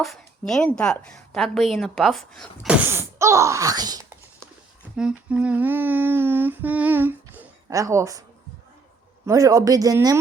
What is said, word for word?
Ні, він так, так би і напав. Ох! Агов. Може, обійдемо?